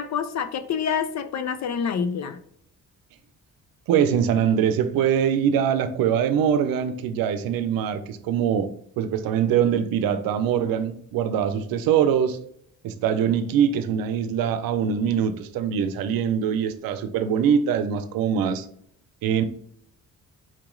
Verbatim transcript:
cosa, ¿qué actividades se pueden hacer en la isla? Pues en San Andrés se puede ir a la cueva de Morgan, que ya es en el mar, que es como, pues supuestamente donde el pirata Morgan guardaba sus tesoros. Está Johnny Cay, que es una isla a unos minutos también saliendo y está súper bonita, es más como más eh,